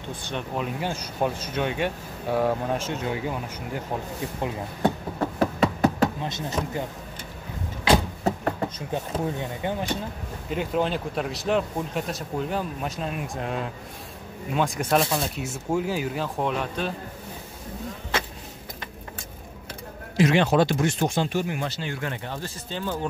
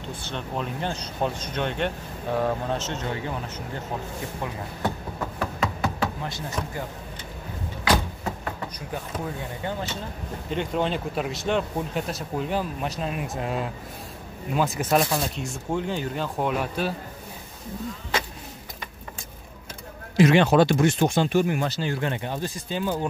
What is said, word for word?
to'siqlar olingan, shu qolishi joyiga, mana shu joyiga mana shunday holatga kelib qolgan. Mashina shunday shunday qilib qo'yilgan ekan mashina. Elektr oyna ko'targichlar qo'lga tashlab qo'yilgan. Mashinaning nimasiga salafanlar kiygizib qo'yilgan, yurgan holati Yurgan holati bir yuz to'qson to'rt ming mashina yurgan ekan. Avto sistema